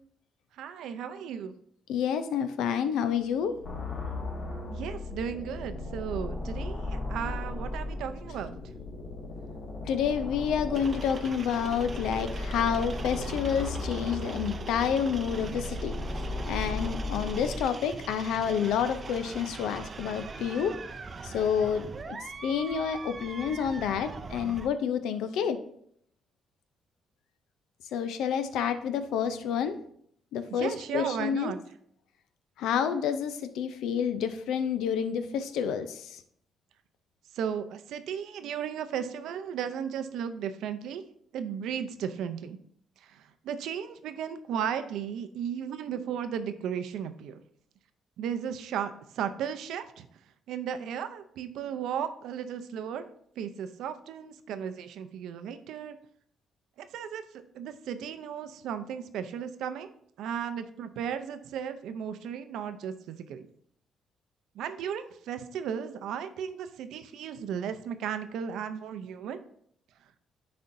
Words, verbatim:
Hi, how are you? Yes, I'm fine. How are you? Yes, doing good. So, today, uh, what are we talking about? Today we are going to talking about like how festivals change the entire mood of the city. And on this topic, I have a lot of questions to ask about to you. So explain your opinions on that and what you think. Okay. So shall I start with the first one? The Yeah, first sure, why question not? is, how does a city feel different during the festivals? So, a city during a festival doesn't just look differently, it breathes differently. The change began quietly even before the decoration appeared. There's a sharp, subtle shift in the air. People walk a little slower, faces softens, conversation feels lighter. It's as if the city knows something special is coming and it prepares itself emotionally, not just physically. And during festivals, I think the city feels less mechanical and more human.